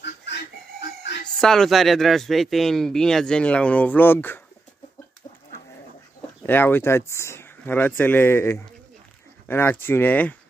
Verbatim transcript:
Salutare, dragi prieteni, bine ați venit la un nou vlog. Ia uitați rățele în acțiune.